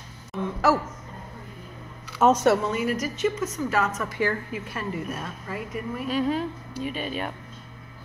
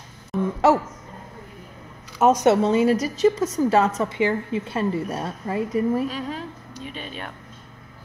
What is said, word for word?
Um, oh, also, Melina, did you put some dots up here? You can do that, right? Didn't we? Mm-hmm. You did, yep.